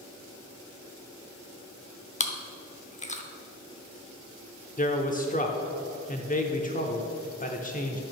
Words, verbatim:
Darrow was struck and vaguely troubled by the change